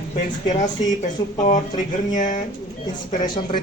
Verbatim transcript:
Inspirasi, support, triggernya, inspiration